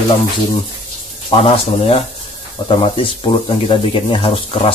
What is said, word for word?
dalam musim panas teman-teman ya, otomatis pulut yang kita bikin ini harus keras